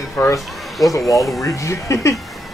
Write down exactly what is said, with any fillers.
first wasn't Waluigi.